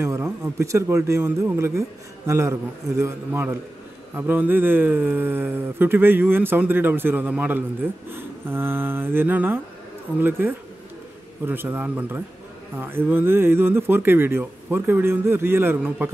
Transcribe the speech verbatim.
வரும். பிக்சர் குவாலிட்டியும் வந்து உங்களுக்கு நல்லாயிருக்கும் இது மாடல். அப்புறம் வந்து இது fifty five UN seven three double zero அந்த மாடல் வந்து இது என்னென்னா உங்களுக்கு ஒரு நிமிஷம் அதை ஆன் பண்ணுறேன். இது வந்து இது வந்து four K video four K video வந்து ரியலாக இருக்கணும். பக்கம்